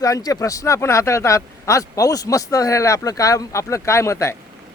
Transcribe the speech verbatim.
त्यांचे प्रश्न आपण हाताळतात. आज पाऊस मस्त झालेला आहे. आपलं काय आपलं काय मत आहे?